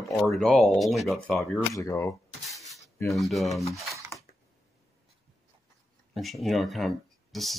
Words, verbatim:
art at all, only about five years ago. And, um, actually, you know, kind of, this is